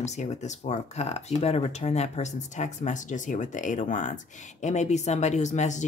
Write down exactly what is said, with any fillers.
here with this Four of Cups. You better return that person's text messages here with the Eight of Wands. It may be somebody who's messaging